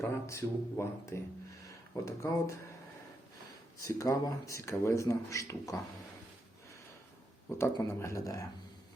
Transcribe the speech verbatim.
працювати. Отака от цікава, цікавезна штука. Отак вона виглядає.